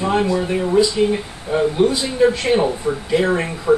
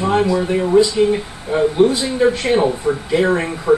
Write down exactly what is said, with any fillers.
time where they are risking uh, losing their channel for daring